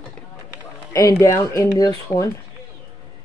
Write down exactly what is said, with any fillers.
And down in this one,